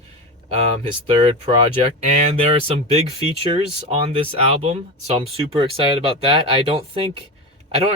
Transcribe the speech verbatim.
um, his third project. And there are some big features on this album, so I'm super excited about that. I don't think, I don't